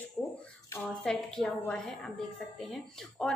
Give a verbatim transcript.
को सेट किया हुआ है, आप देख सकते हैं। और